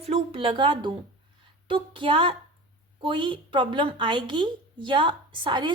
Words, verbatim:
फ्लूप लगा दूं तो क्या कोई प्रॉब्लम आएगी या सारे